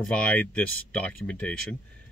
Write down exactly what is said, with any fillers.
provide this documentation.